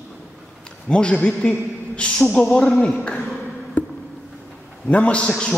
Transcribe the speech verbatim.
Može biti sugovornik. Nama seksualnost